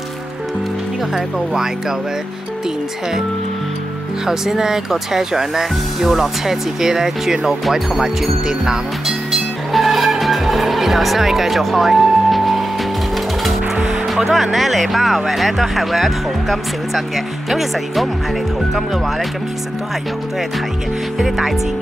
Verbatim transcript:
呢個係一個懷舊嘅電車。頭先呢個車長呢要落車自己呢轉路軌同埋轉電纜，然後先可以繼續開。好多人呢嚟巴拿維呢都係為咗淘金小鎮嘅。咁其實如果唔係嚟淘金嘅話呢，咁其實都係有好多嘢睇嘅，一啲大自然。